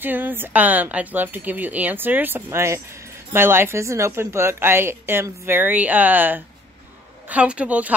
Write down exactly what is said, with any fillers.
Um, I'd love to give you answers. My my life is an open book. I am very uh, comfortable talking